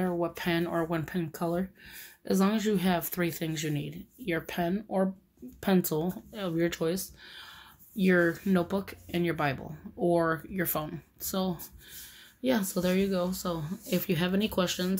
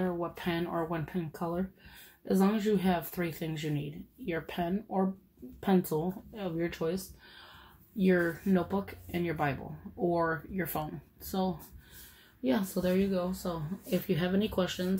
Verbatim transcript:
or what pen or one pen color. As long as you have three things you need. Your pen or pencil of your choice, your notebook, and your Bible or your phone. So yeah, so there you go. So if you have any questions,